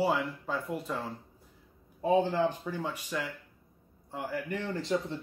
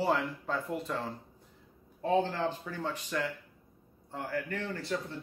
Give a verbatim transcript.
One by Full Tone. All the knobs pretty much set uh, at noon, except for the